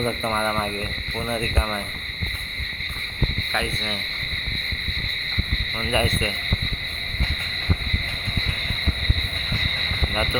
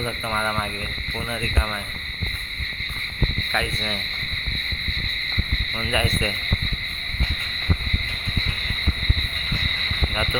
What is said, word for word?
फक्त मला मागे पूर्ण रिकाम आहे, काहीच नाही. म्हणून जायचं जातो.